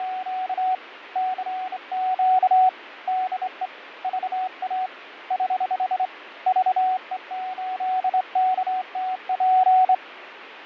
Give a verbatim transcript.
(no speech)